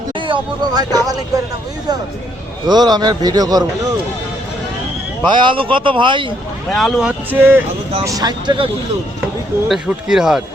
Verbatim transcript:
তোর আমি ভিডিও করবো ভাই। আলু কত ভাই? ভাই আলু হচ্ছে ষাট টাকা কিলো। শুটকির হাট।